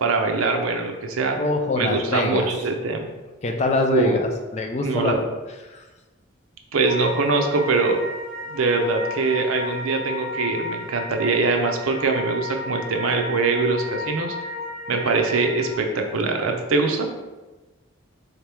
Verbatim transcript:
para bailar, bueno, lo que sea. Ojo, Me Las gusta mucho ese Vegas. tema. ¿Qué tal Las Uh, Vegas? ¿Le gusta la... no, pues no conozco, pero de verdad que algún día tengo que ir, me encantaría. Y además porque a mí me gusta como el tema del juego y los casinos, me parece espectacular. ¿A ti te gusta?